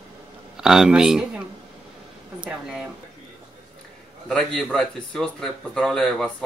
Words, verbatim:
Аминь. Вас любим. Поздравляем. Дорогие братья и сестры, поздравляю вас с